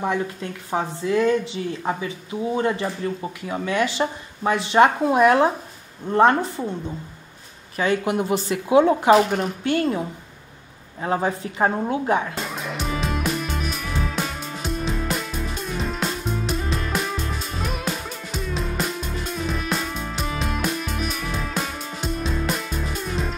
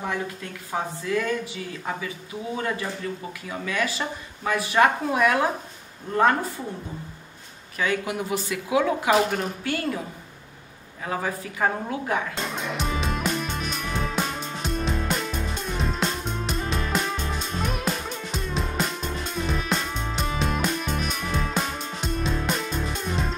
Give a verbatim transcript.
trabalho que tem que fazer de abertura, de abrir um pouquinho a mecha, mas já com ela lá no fundo. Que aí quando você colocar o grampinho, ela vai ficar no lugar.